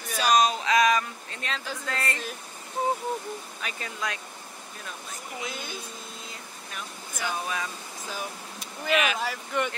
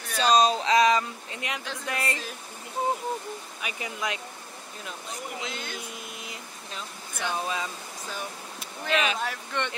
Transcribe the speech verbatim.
Yeah. So um, in the end of the day, I can like, you know, like squeeze, you know. Yeah. So um, so we're yeah. alive, good.